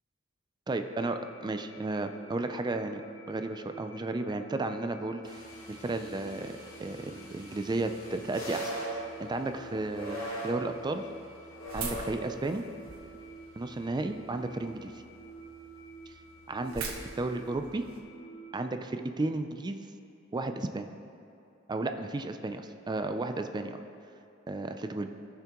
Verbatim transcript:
طيب انا ماشي، آه، اقول لك حاجه يعني غريبه شويه او مش غريبه، يعني تدعم ان انا بقول ان الفرق ال- آه، الانجليزيه ت- تأدي احسن. انت عندك في في دوري الابطال، عندك فريق اسباني في نص النهائي، وعندك فريق انجليزي. عندك في الدوري الاوروبي عندك فرقتين انجليز وواحد اسباني، او لا مفيش اسباني اصلا، آه، او واحد اسباني اه آه، اتلتيكو